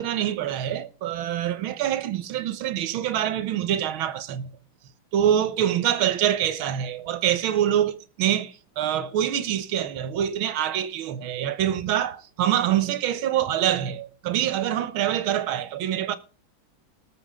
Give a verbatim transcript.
नहीं पढ़ा है, पर मैं क्या है कि दूसरे दूसरे देशों के बारे में भी मुझे जानना पसंद है, तो कि उनका कल्चर कैसा है और कैसे वो लोग इतने आ, कोई भी चीज के अंदर वो इतने आगे क्यों है, या फिर उनका हम हमसे कैसे वो अलग है। कभी अगर हम ट्रैवल कर पाए, कभी मेरे पास